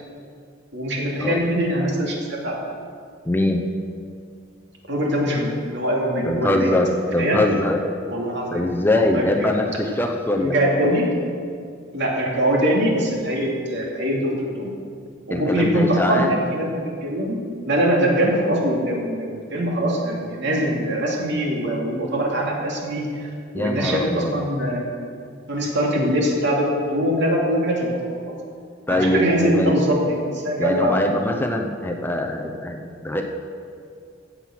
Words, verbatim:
ومش هتتخيل مين اللي هيمثل الشخصيه بتاعته. مين؟ روبرت داوني اللي هو ايرون مان. بتهزر بتهزر ازاي؟ هيبقى نفس الشخص ولا؟ رجع تاني؟ لا رجعوه تاني بس هي هي دكتور دوم. الثلاث ساعات لا لا لا ده بجد خلاص الفيلم خلاص نازل رسمي ومؤتمر اتعمل رسمي والناس شافت اصلا توني ستارك اللبس بتاع دكتور دوم. لا لا ده بجد خلاص. طيب يعني هو هيبقى مثلا هيبقى